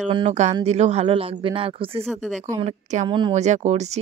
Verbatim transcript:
অন্য গান দিলেও ভালো লাগবে না। আর খুশির সাথে দেখো আমরা কেমন মজা করছি।